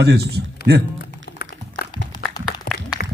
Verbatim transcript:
맞이해 주십시오. 예.